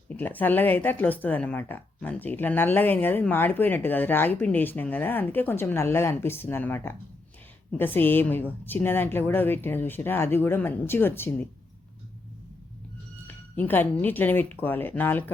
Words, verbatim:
ఇట్లా చల్లగా అయితే అట్లా వస్తుంది అనమాట. మంచి ఇట్లా నల్లగా అయింది కదా, మాడిపోయినట్టు కాదు, రాగి పిండి వేసినాం కదా, అందుకే కొంచెం నల్లగా అనిపిస్తుంది అనమాట. ఇంకా సేమ్ ఇగో చిన్న దాంట్లో కూడా పెట్టిన చూసిరా, అది కూడా మంచిగా వచ్చింది. ఇంకా అన్ని ఇట్లనే పెట్టుకోవాలి. నాలుగు